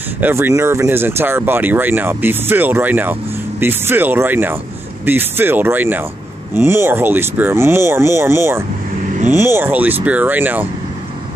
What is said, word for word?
every nerve in his entire body right now. Be filled right now. Be filled right now. Be filled right now. More Holy Spirit. More, more, more. More Holy Spirit right now.